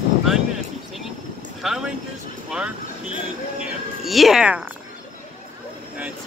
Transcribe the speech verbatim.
I'm gonna be singing Power Rangers R P M. Yeah. That's